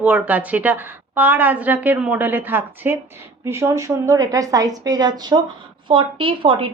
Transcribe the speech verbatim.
Work আছে, এটা পার আজরাকের মডেলে থাকছে, ভীষণ সুন্দর। এটার সাইজ পেয়ে যাচ্ছ ফর্টি ফর্টি